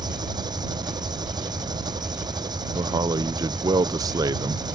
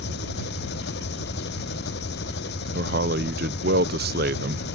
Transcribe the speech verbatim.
Norhala, you did well to slay them.